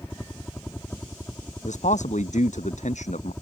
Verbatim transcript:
It is possibly due to the tension of